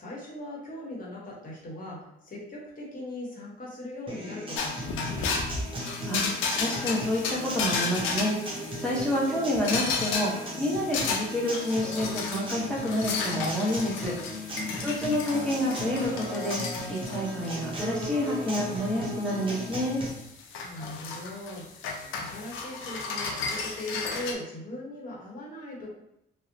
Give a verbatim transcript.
最初は興味がなかった人が積極的に参加するようになると感じます。あ、確かにそういったこともありますね。最初は興味がなくても、みんなで続けるうちに自然と参加したくなる人も多いんです。共通の体験が増えることで、一体感や新しい発見が生まれやすくなるんですね。なるほど。新しい取り組みを続けていると、自分には合わないと